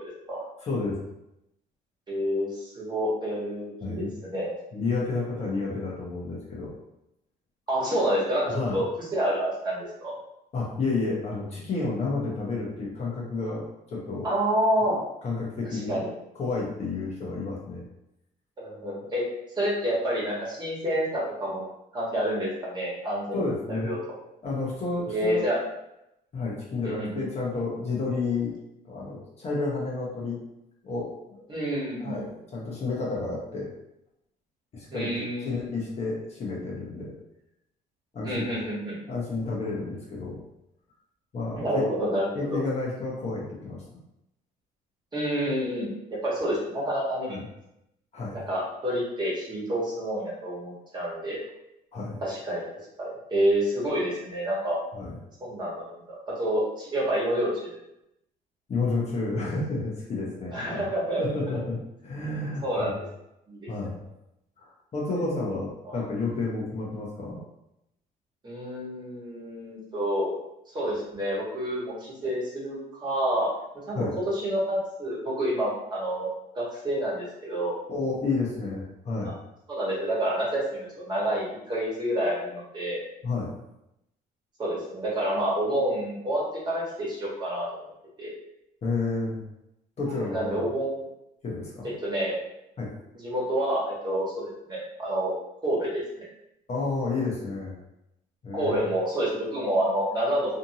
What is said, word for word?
ですか？そうです。ええ、すごええ、いいではい。すね。苦手な方は苦手だと思うんですけど。あ、そうなんですか。なんかちょっはい。と癖ある味なんですか？あ、いえいえ、あの、チキンを生で食べるっていう感覚が、ちょっとああ、感覚的に確かに。怖いっていう人がいますね。うんうん。え、それってやっぱりなんか新鮮さとかも関係あるんですかね。安全そうですね。な量と。あの、普通、普通えー、じゃの、あ、はい、チキンじゃなくて、うん、ちゃんと地鶏、あの、茶色い羽の鳥を、うん、うん、はい、ちゃんと締め方があって、しっうかり血血抜ん、きして締めてるんで、安うん、心、うん、うん、うん。安心に食べれるんですけど、まあ、け、なるほど、なるほど。経験がない人は怖いって言ってました。うん、やっぱりそうですね。なかなかね、はい。はい。なんか、鳥って火通すもんやと思っちゃうんで、はい。確かに、確かに。えー、すごいですね。なんか、はい。そんなんがあるんだ。あと、しやっぱ芋焼酎。芋焼酎好きですね。そうなんです。いいですね。はい。松岡さんは、なんか予定も決まってますか？うーんと、そうですね。僕も帰省するか、多分はい。今年の夏、僕今、あの、学生なんですけど、お、いいですね。はい。あ、そうなんですよ。だから夏休みがちょっと長い、いっかげつぐらいあるので、はい。そうですね。だからまあ、お盆終わってから帰省しようかなと思ってて。えー、どちらはい。なんで、おの方盆、系ですか？えっとね、はい。地元は、えっと、そうですね。あの、神戸ですね。ああ、いいですね。えー神戸も、そうです。僕もあの、灘の方